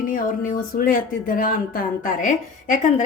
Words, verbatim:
ಅವ್ರು ನೀವು ಸುಳ್ಳು ಹೇಳ್ತಿದ್ದೀರಾ ಅಂತ ಅಂತಾರೆ. ಯಾಕಂದರೆ